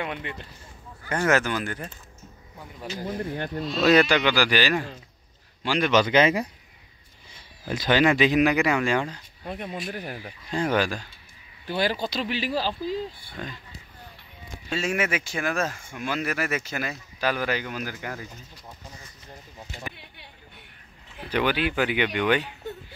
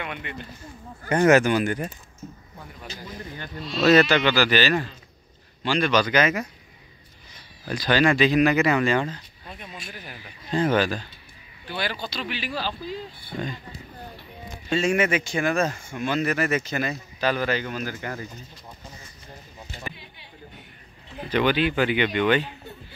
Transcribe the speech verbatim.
कहाँ गयो त मन्दिर ओ यता कता थियो हैन मन्दिर भत्काएका अहिले छैन देखिन्न के रे हामीले यहाँबाट कहाँ मन्दिरै छैन त कहाँ गयो त त्यो बाहिर कत्रो बिल्डिङ हो आफै बिल्डिङ नै देखिएन त मन्दिर नै देखिएन है तालबराईको मन्दिर कहाँ रहेछ त्यो वरिपरिको भ्यू है